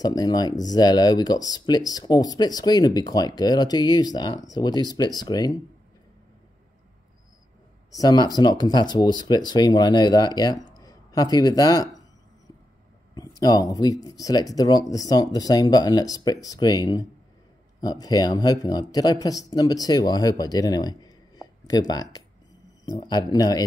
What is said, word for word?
something like Zello. We've got split, well, split screen would be quite good. I do use that, so we'll do split screen. Some apps are not compatible with split screen, well I know that, yeah. Happy with that. Oh, have we selected the wrong, the, the same button? Let's split screen up here. I'm hoping I, did I press number two? Well, I hope I did anyway. Go back. No, I, no it